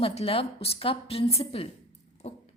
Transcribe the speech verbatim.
मतलब उसका प्रिंसिपल,